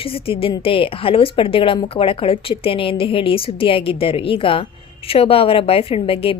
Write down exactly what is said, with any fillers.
ವೀಕ್ಷಿಸುತ್ತಿದ್ದಂತೆ ಹಲವು ಸ್ಪರ್ಧೆಗಳ ಮುಖವಾಡ ಕಳುಚುತ್ತೇನೆ ಎಂದು ಹೇಳಿ ಸುದ್ದಿಯಾಗಿದ್ದರು. ಈಗ ಶೋಭಾ ಅವರ ಬಾಯ್ ಫ್ರೆಂಡ್ ಬಗ್ಗೆ